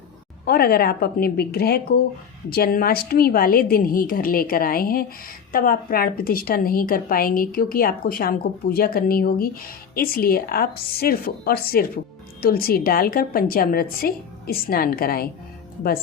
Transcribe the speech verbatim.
और अगर आप अपने विग्रह को जन्माष्टमी वाले दिन ही घर लेकर आए हैं तब आप प्राण प्रतिष्ठा नहीं कर पाएंगे, क्योंकि आपको शाम को पूजा करनी होगी। इसलिए आप सिर्फ और सिर्फ तुलसी डालकर पंचामृत से स्नान कराएं। बस